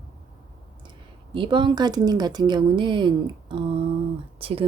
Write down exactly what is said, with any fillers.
이 번 카드님 같은 경우는 어, 지금